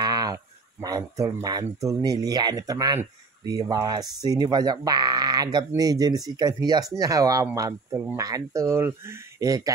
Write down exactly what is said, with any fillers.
Mantul-mantul nih, lihat nih teman. Di bawah sini banyak banget nih jenis ikan hiasnya. Wah, mantul-mantul. Ikan